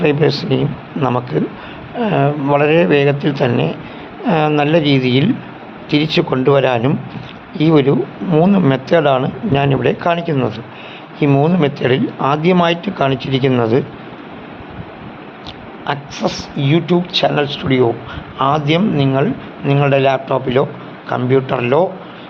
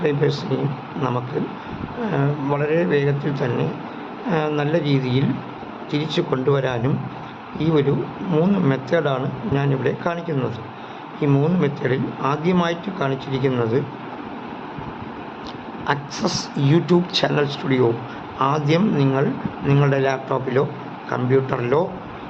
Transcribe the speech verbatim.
സബ്സ്ക്രൈബേഴ്സിനെയും നമുക്ക് വളരെ വേഗത്തിൽ തന്നെ നല്ല രീതിയിൽ തിരിച്ചു കൊണ്ടുവരാനും ഈ ഒരു മൂന്ന് മെത്തേഡാണ് ഞാനിവിടെ കാണിക്കുന്നത്. ഈ മൂന്ന് മെത്തേഡിൽ ആദ്യമായിട്ട് കാണിച്ചിരിക്കുന്നത് ആക്സസ് യൂട്യൂബ് ചാനൽ സ്റ്റുഡിയോ. ആദ്യം നിങ്ങൾ നിങ്ങളുടെ ലാപ്ടോപ്പിലോ കമ്പ്യൂട്ടറിലോ